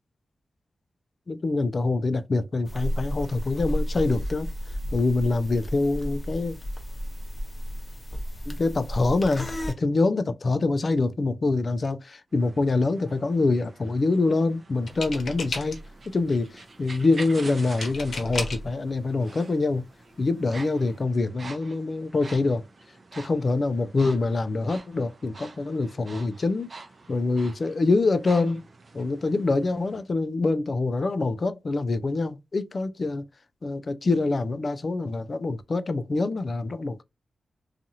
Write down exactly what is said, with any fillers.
Nói chung ngành tàu hồ thì đặc biệt là phải phải hô thợ thủ nhau mới xây được chứ, bởi vì mình làm việc theo cái cái tập thở mà, theo nhóm cái tập thở thì mới xây được. Một người thì làm sao, thì một ngôi nhà lớn thì phải có người à, phụ ở dưới đưa lên, mình trên mình nắm mình xây. Nói chung thì, thì riêng cái ngành nào như ngành thợ hồ thì phải anh em phải đoàn kết với nhau, thì giúp đỡ nhau thì công việc nó mới, mới, mới trôi chảy được, chứ không thể nào một người mà làm được hết được, thì có phải có người phụ người chính, rồi người sẽ ở dưới ở trên, rồi người ta giúp đỡ nhau hết á. Cho nên bên tàu hồ là rất là đoàn kết để làm việc với nhau, ít có chia, ờ, cái chia ra làm lắm, đa số là, là rất đoàn kết trong một nhóm là làm rất đoàn kết.